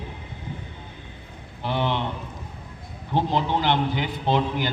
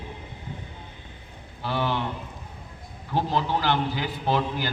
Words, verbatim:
ખૂબ મોટું નામ છે સ્પોર્ટની